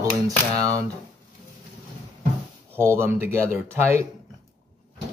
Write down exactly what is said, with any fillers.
bubbling sound. Hold them together tight.